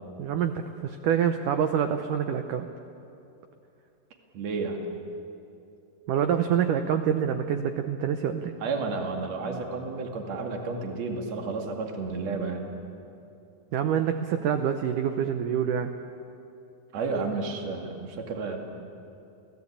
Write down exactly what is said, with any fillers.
يا عم انت مش كده كده مش هتلعب اصلا لو اتقفش منك الاكونت. ليه يعني؟ ما لو اتقفش منك الاكونت يا ابني لما كسبك يا ابني، انت ناسي ولا ايه؟ ايوه، ما انا انا لو عايز اكمل كنت عامل اكونت جديد، بس انا خلاص قفلته من اللعبه يعني. يا عم انك لسه بتلعب دلوقتي ليج اوف ليجند بيقولوا يعني. ايوه يا عم، مش مش فاكر.